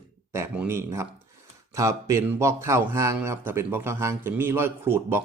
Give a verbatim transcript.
แตกมองนี้นะครับถ้าเป็นบล็อกเท่าห้างนะครับถ้าเป็นบล็อกเท่าห้างจะมีรอยขูดบล็อก